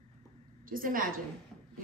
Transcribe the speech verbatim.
Just imagine